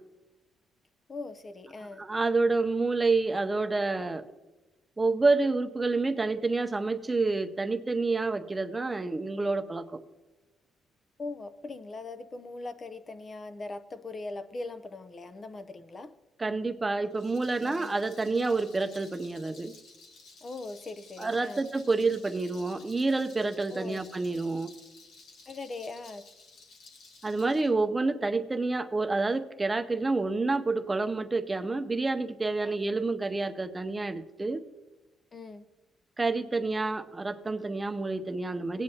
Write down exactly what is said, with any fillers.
ஓ! சரி. அ. அதோட மூளை, அதோட ஒவ்வொரு உறுப்புகளுமே தனித்தனியா சமைச்சு, தனித்தனியா வைக்கிறது தான் எங்களோட பழக்கம். ஓ! அப்படிங்களா? அதாவது இப்ப மூளா கறி தனியா, இந்த ரத்த பொரியல் அப்படியெல்லாம் பண்ணுவாங்களே, அந்த மாதிரிங்களா? கண்டிப்பா. இப்ப மூளைனா, ம். அத தனியா ஒரு பிரட்டல் பண்ணிர்றது. ஓ! சரி, சரி. அ. ரத்தத்த பொரியல் பண்ணிருவோம். ஈரல் பிரட்டல் ஓ! தனியா பண்ணிருவோம். அடடே! ஆ. அது மாரி ஒவ்வொன்னும் தனித்தனியா ஒ அதாவது கெடா கறினா ஒண்ணா போட்டு குழம்பு மட்டும் வைக்காம, பிரியாணிக்கு தேவையான ம். எலும்பும், கறியா இருக்கிறத தனியா எடுத்துட்டு, ம். கறி தனியா, ரத்தம் தனியா, மூளை தனியா அந்த மாரி